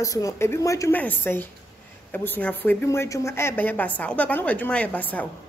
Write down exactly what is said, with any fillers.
so no ebi mo adwuma esei ebusuafo ebi mo adwuma e be ye basa wo beba na wadwuma ye basa o